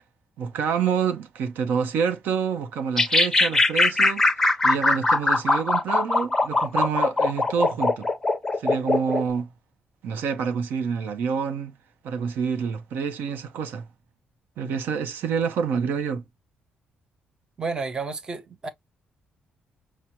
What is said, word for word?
Buscamos que esté todo cierto, buscamos la fecha, los precios, y ya cuando estemos decididos a comprarlo, lo compramos eh, todos juntos. Sería como, no sé, para conseguir en el avión, para conseguir los precios y esas cosas. Creo que esa, esa sería la forma, creo yo. Bueno, digamos que